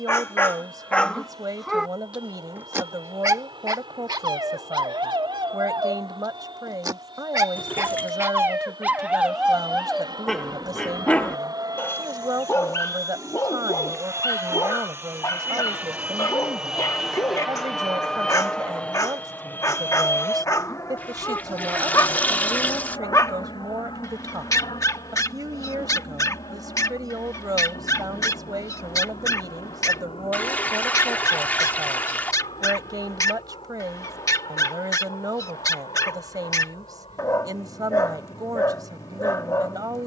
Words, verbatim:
The old rose found its way to one of the meetings of the Royal Horticultural Society, where it gained much praise. I always think it desirable to group together flowers that bloom at the same time. It is well to remember that tying or pegging down of roses always makes them bloom better. Every joint from end to end wants to make a good rose. If the shoots are more upright, the blooming strength goes more to the top. A few years ago, this pretty old rose found its way to one of the meetings of the Royal Horticultural Society, where it gained much praise, and there is a noble plant for the same use, in sunlight gorgeous of bloom and always